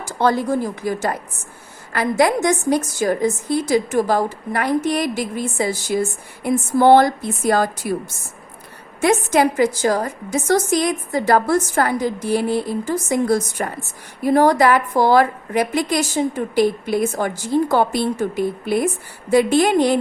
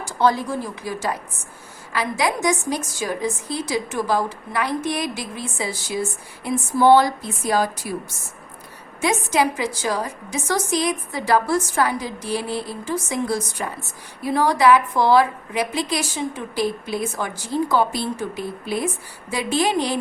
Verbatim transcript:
oligonucleotides. And then this mixture is heated to about ninety-eight degrees Celsius in small P C R tubes. This temperature dissociates the double-stranded D N A into single strands. You know that for replication to take place or gene copying to take place, the D N A